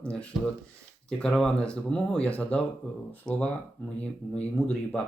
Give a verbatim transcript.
що ті каравани з допомогою, я згадав слова моєї, моєї мудрої бабці.